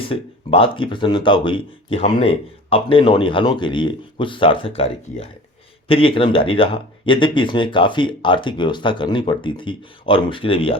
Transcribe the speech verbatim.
इस बात की प्रसन्नता हुई कि हमने अपने नौनिहालों के लिए कुछ सार्थक कार्य किया है। फिर ये क्रम जारी रहा। यद्यपि इसमें काफ़ी आर्थिक व्यवस्था करनी पड़ती थी और मुश्किलें भी आती